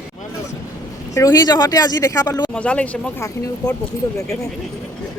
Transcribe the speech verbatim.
ৰহি জহতে আজি দেখা পালোঁ, মজা লাগিছে। মই ঘাঁহখিনিৰ ওপৰত বহি ল'লোঁ একেবাৰে।